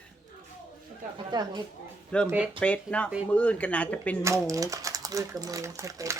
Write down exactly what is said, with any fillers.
เริ่มเป็ดเป็ดเนาะมื้ออื่นก็น่าจะเป็นหมูมื้อกับหมูเป็ด